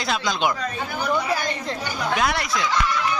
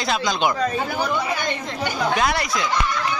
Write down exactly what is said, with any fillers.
আপোনালোকৰ বেয়া লাগিছে